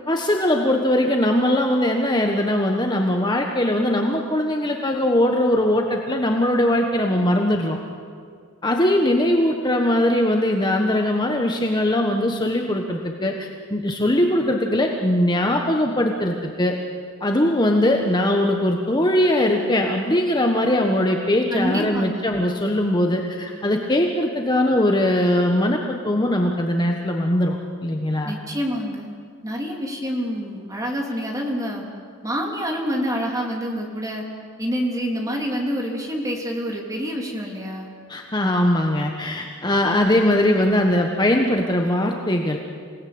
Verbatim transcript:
பசங்கள பொறுத்தவரைக்கும் நம்மலாம் வந்து என்ன ஆயிருதுன்னா வந்து, நம்ம வாழ்க்கையில வந்து நம்ம குழந்தைங்களுக்காக ஓடுற ஒரு ஓட்டத்துல நம்மளுடைய வாழ்க்கைய நம்ம மறந்துடுறோம். அதையும் நினைவூட்டுற மாதிரி வந்து இந்த அந்தரங்கமான விஷயங்கள்லாம் வந்து சொல்லிக் குடுக்குறதுக்கு, சொல்லிக் குடுக்குறதுக்கு இல்ல, ஞாபகப்படுத்துறதுக்கு, அதுவும் வந்து நான் உனக்கு ஒரு தோழியா இருக்கேன் அப்படிங்கிற மாரி அவங்களுடைய பேச்ச கண்டிப்பா. ஆரம்பிச்சு அவங்க சொல்லும்போது, அத கேட்கறதுக்கான ஒரு மனப்பக்குவமும் நமக்கு அந்த நேரத்துல வந்துரும். இல்லைங்களா? நிச்சயமாங்க. நெறைய விஷயம் அழகா சொன்னீங்க. அதாவது உங்க மாமியாரும் வந்து அழகா வந்து உங்க கூட இணைஞ்சு, இந்த மாரி வந்து ஒரு விஷயம் பேசுறது ஒரு பெரிய விஷயம் இல்லையா? ஆமாங்க. அ அதே மாதிரி வந்து அந்த பயன்படுத்துற வார்த்தைகள்.